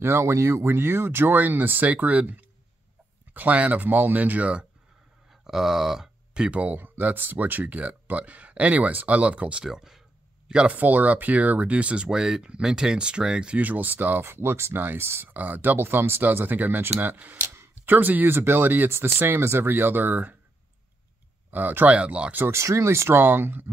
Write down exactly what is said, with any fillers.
You know, when you when you join the sacred clan of Mall Ninja uh, people, that's what you get. But anyways, I love Cold Steel. You got a fuller up here, reduces weight, maintains strength, usual stuff, looks nice. Uh, double thumb studs, I think I mentioned that. In terms of usability, it's the same as every other uh, Triad lock. So extremely strong.